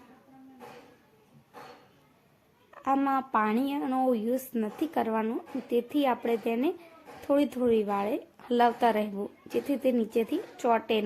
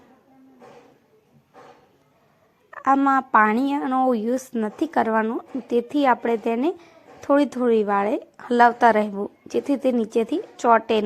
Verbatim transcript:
આમાં પાણીનો યુઝ નથી કરવાનો, તેથી આપણે તેને થોડી થોડી વારે હલાવતા રહેવું, જેથી તે નીચેથી ચોટે.